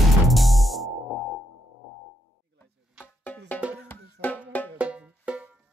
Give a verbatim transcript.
(no speech)